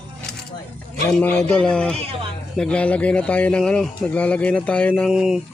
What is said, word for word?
Ayan mga idol, uh, naglalagay na tayo ng ano, naglalagay na tayo ng